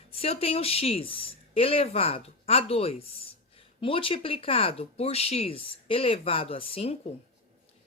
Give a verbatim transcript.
Se eu tenho x elevado a dois multiplicado por x elevado a cinco,